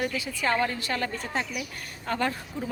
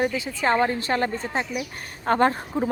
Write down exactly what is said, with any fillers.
এসেছি, আবার ইনশাআল্লাহ বেঁচে থাকলে আবার কুরবানি